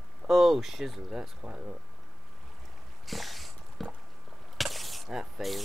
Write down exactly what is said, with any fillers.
Oh shizzle, that's quite a lot. That failed.